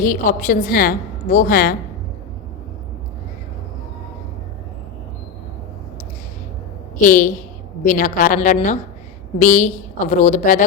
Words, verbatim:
ही options हैं वो हैं ए बिना कारण लड़ना, बी अवरोध पैदा